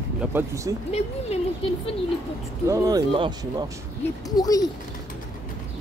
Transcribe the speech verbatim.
Il n'y a pas de souci. Mais oui, mais mon téléphone il est pas du tout. Non, non, il marche, il marche. Il est pourri.